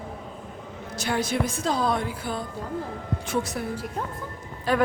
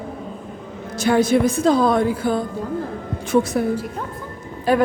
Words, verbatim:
Çerçevesi de harika. Değil mi? Çok sevdim. Çekiyor musun? Evet.